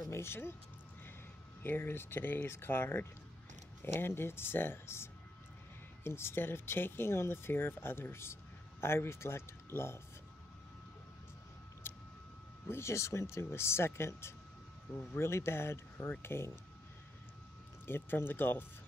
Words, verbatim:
information. Here is today's card, and it says, instead of taking on the fear of others, I reflect love. We just went through a second really bad hurricane from the Gulf.